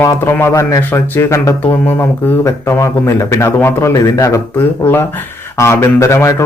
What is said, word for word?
മാത്രം അത് അന്വേഷിച്ച് കണ്ടെത്തുമെന്ന് നമുക്ക് വ്യക്തമാക്കുന്നില്ല. പിന്നെ അതുമാത്രമല്ല, ഇതിന്റെ അകത്ത് ഉള്ള ആഭ്യന്തരമായിട്ടുള്ള